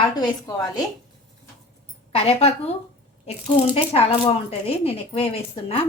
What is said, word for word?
Salt వేసుకోవాలి. కరివేపాకు ఎక్కువ ఉంటే చాలా బాగుంటుంది, నేను ఎక్కువే వేస్తున్నా.